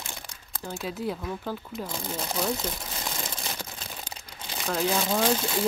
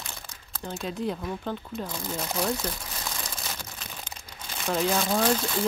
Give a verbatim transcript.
Et regardez, il y a vraiment plein de couleurs. Il y a rose. Voilà, il y a rose, il y